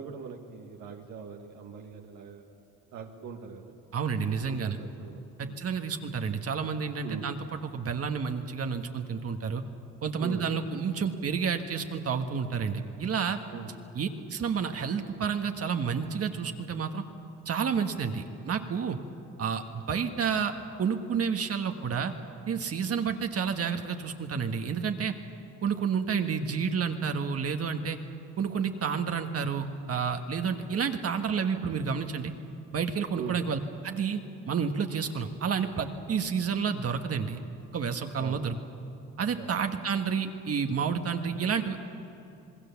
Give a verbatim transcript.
కూడా మనకి రాగి జావ గాని, అంబలి గాని అలాగా తాగుతూ ఉంటారు గదా! అవునండి. మీరు నిజంగానే. చేస్తుంటారా? ఖచ్చితంగా తీసుకుంటారండి. చాలామందేంటంటే హ్మ్. దాంతో పాటు ఒక బెల్లాన్ని మంచిగా నంచుకొని తింటూ ఉంటారు. కొంతమంది హ్మ్. దానిలో కొంచెం పెరుగు యాడ్ చేసుకొని తాగుతూ ఉంటారండి. ఇలా హ్మ్. ఏది చేసినా మన హెల్త్ పరంగా చాలా మంచిగా చూసుకుంటే మాత్రం చాలా మంచిదండి. నాకు ఆహ్, బయట కొనుక్కునే విషయాల్లో కూడా నేను సీజన్ బట్టే చాలా జాగ్రత్తగా చూసుకుంటానండి. ఎందుకంటే కొన్ని కొన్ని ఉంటాయండి. జీడలంటారు. లేదు అంటే కొన్ని కొన్ని తాండ్రంటారు. ఆహ్, లేదు అంటే ఇలాంటి తాండ్రలవి ఇప్పుడు మీరు గమనించండి. బయటికెళ్ళి హ్మ్. కొనుక్కోవడానికి వెళ్తాం. అది మనం ఇంట్లో చేసుకోలేం. అలా అని ప్రతి సీజన్‌లో దొరకదండి. ఒక వేసవి కాలంలో అవును. దొరుకుతుంది. అదే తాటి తాండ్రి, ఈ మామిడి తాండ్రి ఇలాంటివి